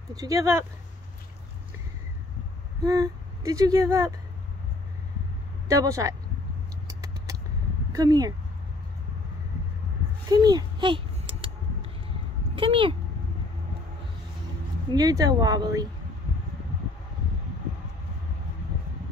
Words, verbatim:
Did you give up? Huh? Did you give up? Double shot. Come here. Come here. Hey. Come here. You're so wobbly.